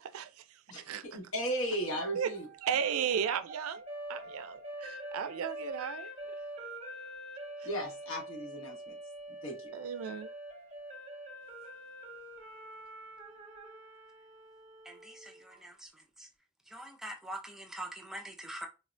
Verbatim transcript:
Hey, I refuse. Hey, I'm young. I'm young. I'm young and I. Yes, after these announcements. Thank you. Amen. And these are your announcements. Join God Walking and Talking Monday through Friday.